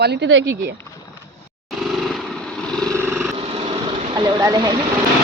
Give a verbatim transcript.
quality देखिए अल्ले उड़ा ले है